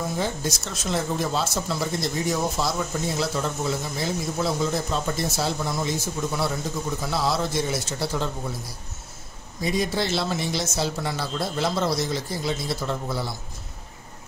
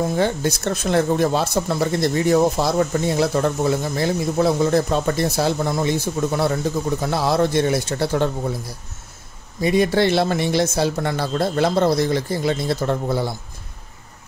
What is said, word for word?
உங்கள் டிஸ்கிரிப்ஷனில் இருக்கக்கூடிய வாட்ஸ்அப் நம்பருக்கு இந்த வீடியோவை ஃபார்வர்ட் பண்ணி எங்களை தொடர்பு கொள்ளுங்கள். மேலும் இதுபோல் உங்களுடைய ப்ராப்பர்ட்டியும் சேல் பண்ணணும், லீஸு கொடுக்கணும், ரெண்டுக்கு கொடுக்கணும், ஆரோஜி ரியல் எஸ்டேட்டை தொடர்பு கொள்ளுங்கள். மீடியேட்டரே இல்லாமல் நீங்களே சேல் பண்ணனா கூட விளம்பர உதவிகளுக்கு எங்களை நீங்கள் தொடர்பு கொள்ளலாம்.